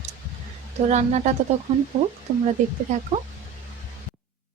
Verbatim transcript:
তো রান্নাটা ততক্ষণ হোক, তোমরা দেখতে থাকো।